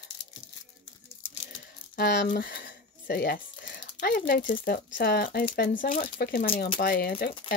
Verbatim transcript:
Um, so yes, I have noticed that uh, I spend so much freaking money on buying. I don't